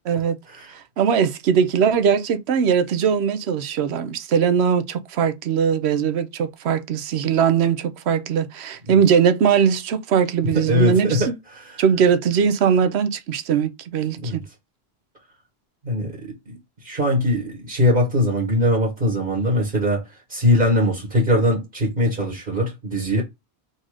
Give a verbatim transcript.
Evet. Ama eskidekiler gerçekten yaratıcı olmaya çalışıyorlarmış. Selena çok farklı, Bez Bebek çok farklı, Sihirli Annem çok farklı. Değil mi? Cennet Mahallesi çok farklı bir dizi. Bunların Evet. hepsi çok yaratıcı insanlardan çıkmış demek ki belli ki. Evet. Yani şu anki şeye baktığın zaman, gündeme baktığın zaman da mesela Sihirli Annem olsun tekrardan çekmeye çalışıyorlar diziyi.